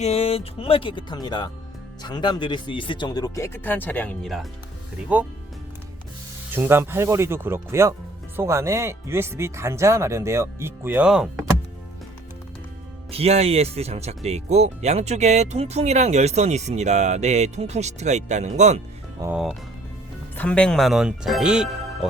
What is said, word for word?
예, 정말 깨끗합니다. 장담 드릴 수 있을 정도로 깨끗한 차량입니다. 그리고 중간 팔걸이도 그렇고요. 속 안에 유에스비 단자 마련되어 있고요. 디아이에스 장착되어 있고 양쪽에 통풍이랑 열선이 있습니다. 네, 통풍 시트가 있다는 건 어, 삼백만 원짜리 어,